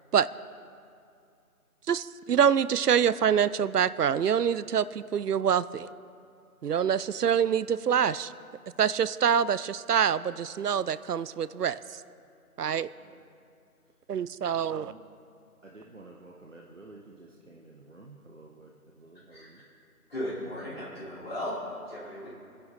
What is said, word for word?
But just, you don't need to share your financial background. You don't need to tell people you're wealthy. You don't necessarily need to flash. If that's your style, that's your style, but just know that comes with risk, right? And so... Um, I did want to welcome Ed Willie. He just came in the room. Hello, Ed Willie. How are you? Good morning. I'm doing well. Did you have a good week?